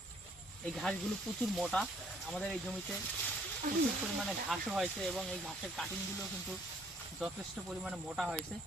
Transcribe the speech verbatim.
এই ঘাসগুলো প্রচুর মোটা, আমাদের এই জমিতে প্রচুর পরিমাণে ঘাসও হয়েছে এবং এই ঘাসের কাটিংগুলো কিন্তু যথেষ্ট পরিমাণে মোটা হয়েছে।